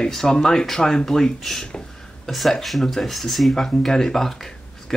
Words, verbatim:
So I might try and bleach a section of this to see if I can get it back